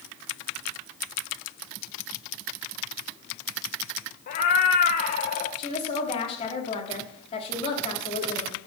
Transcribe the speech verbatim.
She was so abashed at her blunder that she looked absolutely